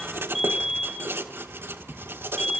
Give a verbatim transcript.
(no speech)